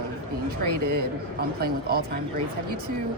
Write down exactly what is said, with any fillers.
being traded, um, playing with all-time greats. Have you two